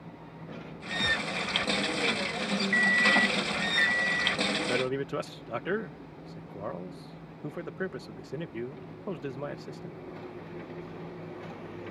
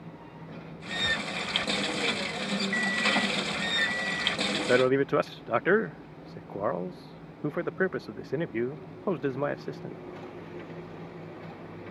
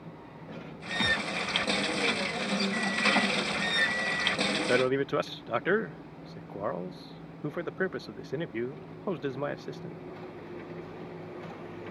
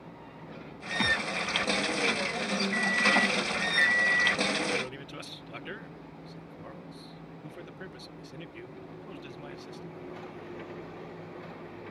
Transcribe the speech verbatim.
Better leave it to us, Doctor, said Quarles, who for the purpose of this interview posed as my assistant.